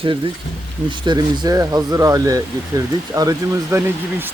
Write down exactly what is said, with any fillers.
Getirdik. Müşterimize hazır hale getirdik. Aracımızda ne gibi